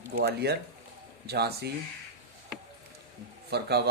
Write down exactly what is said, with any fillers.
Gwalior, Jhansi, फरक्कावाद,